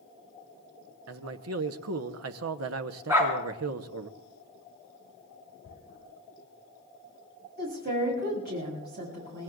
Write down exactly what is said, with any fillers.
As my feelings cooled, I saw that I was stepping over hills or... It's very good, Jim, said the Queen.